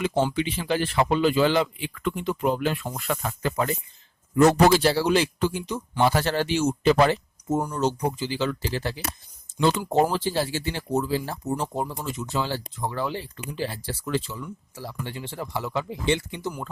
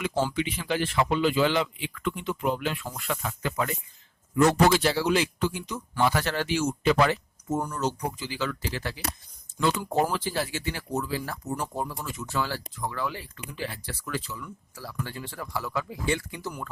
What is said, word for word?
Competition কাজে সাফল্য জয়লাভ একটু কিন্তু প্রবলেম সমস্যা থাকতে পারে। রোগভোগের জায়গাগুলো একটু কিন্তু মাথাচাড়া দিয়ে উঠতে পারে, পুরনো রোগভোগ যদি কারোর থেকে থাকে। নতুন কর্মচেঞ্জ আজকের দিনে করবেন না, পুরনো কর্মে কোনো ঝুট ঝামেলা ঝগড়া হলে একটু কিন্তু অ্যাডজাস্ট করে চলুন, তাহলে আপনাদের জন্য সেটা ভালো কাটবে। হেলথ কিন্তু মোটামুটি